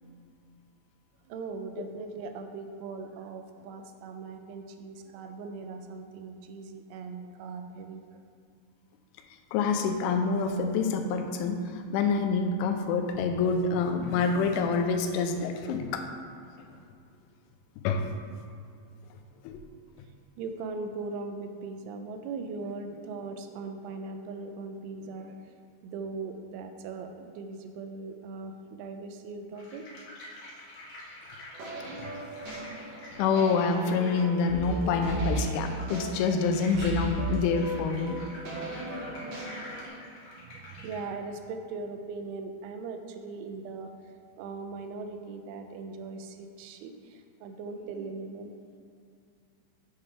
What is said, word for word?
Oh, definitely a big bowl of pasta, mac and cheese, carbonara, something cheesy and carb heavy. Classic, I'm more of a pizza person. When I need comfort, a good uh, margarita always does that trick. You can't go wrong with pizza. What are your thoughts on pineapple on pizza? Though that's a divisible, uh, divisive topic. Oh, I'm firmly in the no pineapples camp. It just doesn't belong there for me. Yeah, I respect your opinion. I'm actually in the uh, minority that enjoys it. She, uh, don't tell anyone.